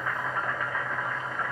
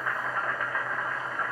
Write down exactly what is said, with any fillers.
(no speech)